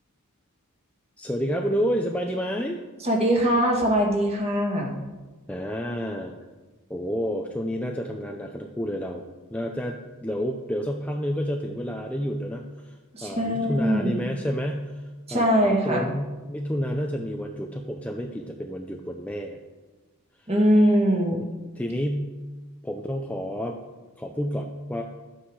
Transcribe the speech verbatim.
สวัสดีครับคุณนุ้ยสบายดีไหมสวัสดีค่ะสบายดีค่ะอ่าโอ้ช่วงนี้น่าจะทำงานหนักกันทั้งคู่เลยเราน่าจะเดี๋ยวเดี๋ยวสักพักนึงก็จะถึงเวลาได้หยุดแล้วนะอ่าใชมิถุนา่นี่ไหมใช่ไหมอ่าใช่ตัวค่ะมิถุนาน่าจะมีวันหยุดถ้าผมจำไม่ผิดจะเป็นวันหยุดวันแม่อืมทีนี้ผมต้องขอขอพูดก่อนว่า